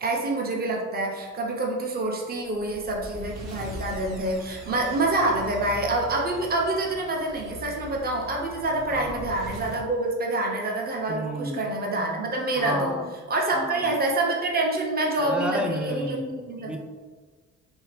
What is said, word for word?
ऐसे मुझे भी लगता है, कभी-कभी तो सोचती ही हूँ ये सब चीज़ें कि भाई क्या दिन थे। म मज़ा आता था भाई। अब अभी भी अभी तो इतने मज़े नहीं है, सच में बताऊँ, अभी तो ज़्यादा पढ़ाई में ध्यान है, ज़्यादा गोल्स पे ध्यान है, ज़्यादा घर वालों को खुश हुँ, करने में ध्यान है, मतलब मेरा तो। हाँ। और सबका ही ऐसा है, सब इतने टेंशन में, जॉब नहीं लग रही, ये नहीं लग रही, वो नहीं लग रही।